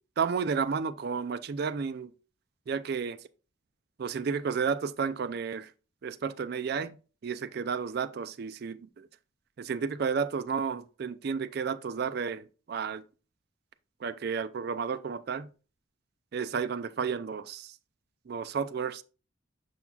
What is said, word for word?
está muy de la mano con Machine Learning, ya que los científicos de datos están con el experto en A I y ese que da los datos. Y si el científico de datos no te entiende qué datos darle al, a que, al programador como tal, es ahí donde fallan los, los softwares.